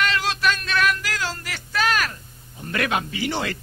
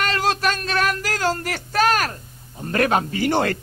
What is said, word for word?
algo tan grande, ¿dónde estar? Hombre, bambino, esto